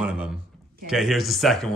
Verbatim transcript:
One of them. Okay, here's the second one.